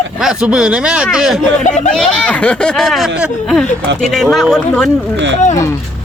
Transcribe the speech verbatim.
มาสุมือเลยแม่ตีมือเลยแม่ตีได้มาอุดหนุน